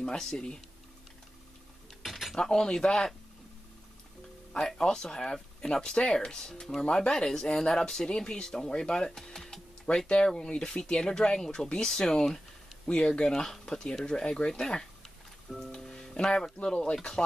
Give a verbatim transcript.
in my city. Not only that, I also have an upstairs where my bed is, and that obsidian piece, don't worry about it. Right there, when we defeat the Ender Dragon, which will be soon, we are gonna put the Ender Egg right there. And I have a little like clock